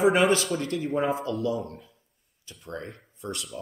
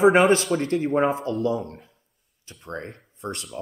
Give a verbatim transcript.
Ever notice what he did? He went off alone to pray, first of all.